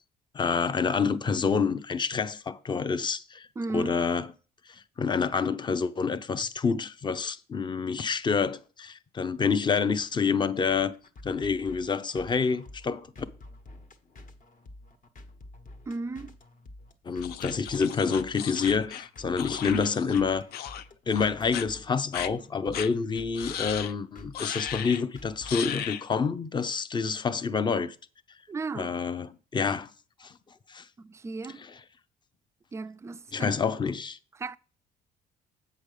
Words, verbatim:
äh, eine andere Person ein Stressfaktor ist Mhm. oder wenn eine andere Person etwas tut, was mich stört, dann bin ich leider nicht so jemand, der dann irgendwie sagt so, hey, stopp, Mhm. ähm, dass ich diese Person kritisiere, sondern ich nehme das dann immer in mein eigenes Fass auf, aber irgendwie ähm, ist es noch nie wirklich dazu gekommen, dass dieses Fass überläuft. Ja, Äh, ja, okay. Ja, das ich weiß ähm, auch nicht.